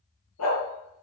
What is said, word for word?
(no speech)